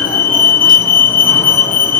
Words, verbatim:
(no speech)